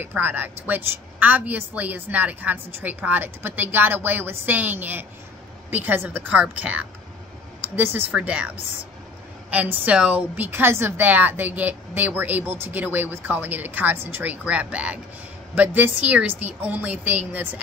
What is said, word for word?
product, which obviously is not a concentrate product, but they got away with saying it because of the carb cap. This is for dabs. And so because of that, they get they were able to get away with calling it a concentrate grab bag. But this here is the only thing that's